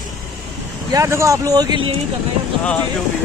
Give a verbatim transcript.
यार देखो आप लोगों के लिए ही कर रहे हैं। हाँ, जो भी